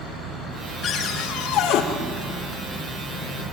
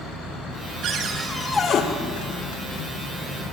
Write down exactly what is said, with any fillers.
(no speech)